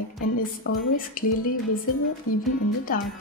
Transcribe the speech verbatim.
and is always clearly visible even in the dark.